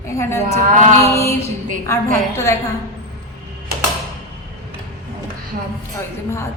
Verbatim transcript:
এখানে আছে পনির আর ভাতটা দেখা ভাত ওই যে ভাত